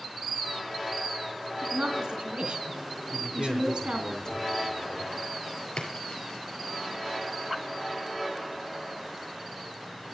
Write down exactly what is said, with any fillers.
Not a situation. It Yeah, looks about